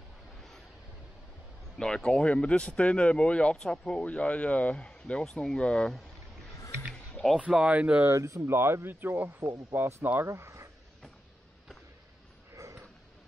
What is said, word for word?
Når jeg går her, men det er så den uh, måde, jeg optager på. Jeg uh, laver sådan nogle uh, offline, uh, ligesom live videoer, hvor man bare snakker.